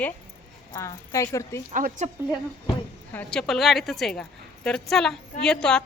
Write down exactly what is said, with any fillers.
काय करते? अहो चप्पल चप्पल गाडीतच आहे का? तर चला येतो आता.